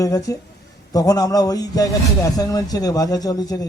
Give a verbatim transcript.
হয়ে গেছে, তখন আমরা ওই জায়গা ছেড়ে অ্যাসাইনমেন্ট ছেড়ে ভাজা চাউলি ছেড়ে